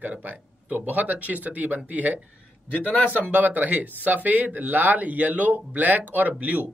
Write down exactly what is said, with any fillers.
कर पाए। तो बहुत अच्छी स्थिति बनती है। जितना संभवत रहे सफेद, लाल, येलो, ब्लैक और ब्लू